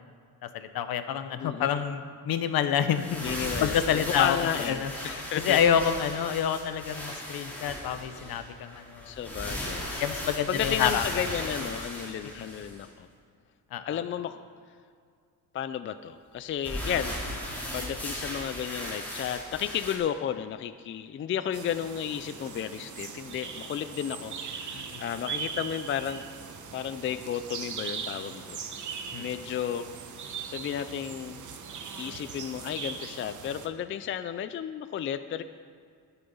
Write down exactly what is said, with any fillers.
Sasalita o kaya parang ano, Mm. parang minimal lang yung Minimal, pagsasalita mukha ko nga, eh. gano'n. Kasi ayokong ano, ayoko talagang ma-screenshot baka may sinabi kang ano. Sabagay. Kaya mas maganda na Pagdating yung naman sa harap-harap. ganyan ano, ano rin ano rin ako. Oo. Alam mo mak paano ba 'to? Kasi 'yan, pagdating sa mga ganyang live chat, nakikigulo ako 'no, nakiki hindi ako yung gano'ng naiisip mong very stiff, hindi, makulit din ako. Ah, makikita mo yung parang parang dichotomy ba yung tawag dun? Mm. Medyo sabihin nating iisipin mo, "Ay ganito siya." Pero pagdating sa ano, medyo makulit pero